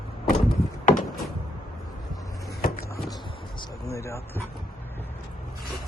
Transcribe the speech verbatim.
Так, загныряти.